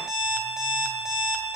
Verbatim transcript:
(no speech)